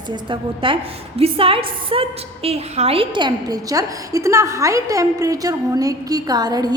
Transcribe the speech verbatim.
तक होता है। बिसाइड सच ए हाई टेम्परेचर, इतना हाई टेम्परेचर होने के कारण ही